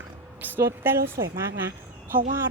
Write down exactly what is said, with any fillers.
รถได้รถสวยมากนะเพราะว่า